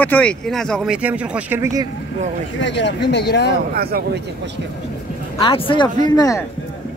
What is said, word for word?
تویید این از آقا مهدی میتونه خوشگل بگیر. آقا مهدی بگیرم فیلم بگیرم از آقا مهدی خوشگل. عکس یا فیلمه؟